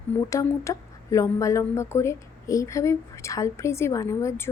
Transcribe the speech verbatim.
মোটা মোটা লম্বা লম্বা করে। এইভাবে ঝাল ফ্রিজি বানাবার জন্য